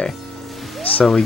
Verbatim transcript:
Okay. So we